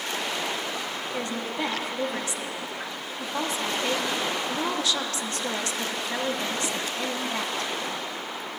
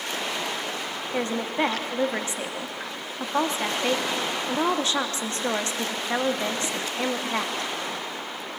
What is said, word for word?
There's Macbeth livery stable, a Falstaff bakery, and all the shops and stores keep a fellow base and the cat.